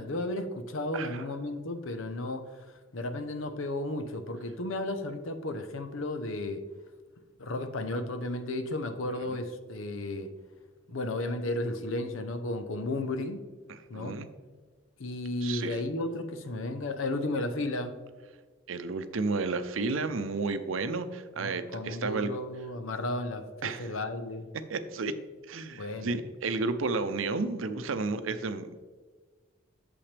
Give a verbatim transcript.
Debo haber escuchado en algún momento, pero no, de repente no pegó mucho, porque tú me hablas ahorita, por ejemplo, de rock español propiamente dicho, me acuerdo, este, bueno, obviamente Héroes del Silencio, ¿no? Con, con Bunbury, ¿no? Ujú. Y de Sí, ahí otro que se me venga, ah, el último de la fila, el último de la fila, muy bueno. Ah, ¿no? et- Estaba Conmigo el... loco, amarrado en la pista de baile, Sí, bueno. sí, el grupo La Unión, ¿te gusta la mu- ese